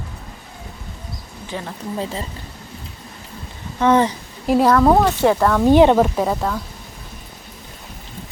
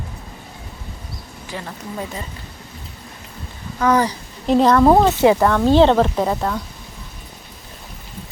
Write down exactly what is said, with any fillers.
ಜನ ತುಂಬ ಇದ್ದಾರೆ. ಹಾಂ ಇನ್ನು ಅಮಾವಾಸ್ಯೆ ಆಯ್ತಾ, ಮಿಯರ ಬರ್ಪೇರತಾ?